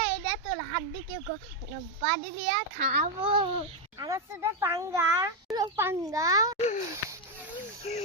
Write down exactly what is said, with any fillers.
এটা তোর হাত দিকে বাড়ি দিয়া খাবো আমার সাথে পাঙ্গা পাঙ্গা